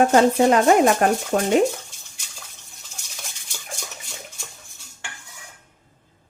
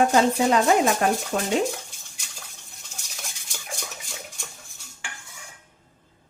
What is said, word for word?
కలిసేలాగా ఇలా కలుపుకోండి.